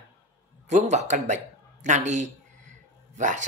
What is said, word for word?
vướng vào căn bệnh nan y và